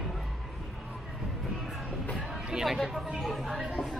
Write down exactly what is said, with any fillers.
Tingin na